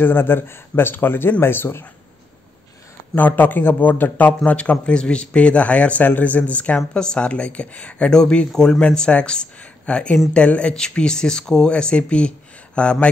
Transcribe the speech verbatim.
is another best college in Mysore. Now talking about the top-notch companies which pay the higher salaries in this campus are like Adobe, Goldman Sachs, uh, Intel, H P, Cisco, S A P, uh, Microsoft.